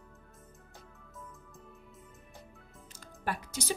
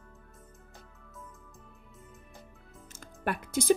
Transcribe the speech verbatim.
Back to